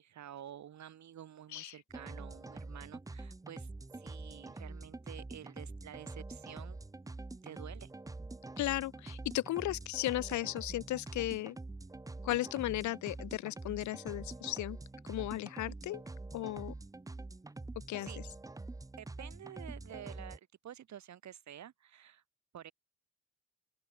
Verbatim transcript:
hija o un amigo muy, muy cercano, un hermano, pues sí, realmente el des la decepción te duele. Claro. ¿Y tú cómo reaccionas a eso? ¿Sientes que cuál es tu manera de de responder a esa decepción? ¿Cómo alejarte o o qué Sí, haces? depende de de la el tipo de situación que sea. Por